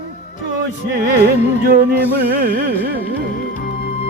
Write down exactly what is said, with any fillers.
주신 주님을